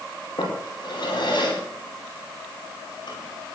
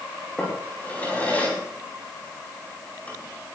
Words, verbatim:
(no speech)